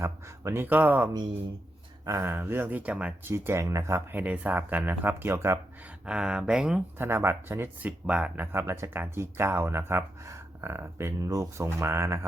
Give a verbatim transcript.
ครับวันนี้ก็มีอ่าเรื่องที่จะมาชี้แจงนะครับให้ได้ทราบกันนะครับเกี่ยวกับอ่าแบงค์ธนบัตรชนิดสิบบาทนะครับรัชกาลที่เก้านะครับอ่าเป็นรูปทรงม้านะครับ